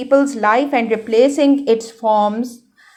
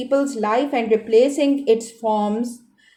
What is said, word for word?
people's life and replacing its forms